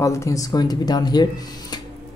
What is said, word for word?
all the things going to be done here.